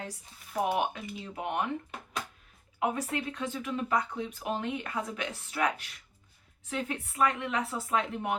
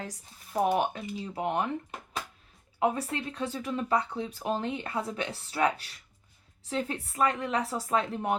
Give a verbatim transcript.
for a newborn. Obviously, because we've done the back loops only, it has a bit of stretch. So if it's slightly less or slightly more